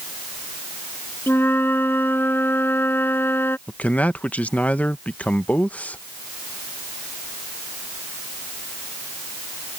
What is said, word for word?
But can that which is neither become both?